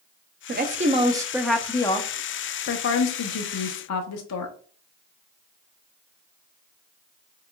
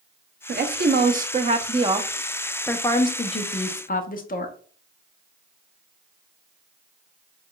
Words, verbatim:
So Eskimos, perhaps the off, performs the duties of the stork.